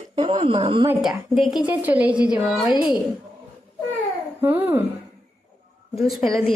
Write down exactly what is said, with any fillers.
ও মাম্মাটা দেখি যে চলে এসেছে বাবা রে। হুম দুষ ফেলে দিয়ে